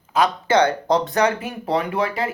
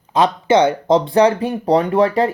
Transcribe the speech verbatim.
After observing pond water